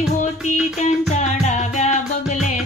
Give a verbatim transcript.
होती त्यांच्या डाव्या बगले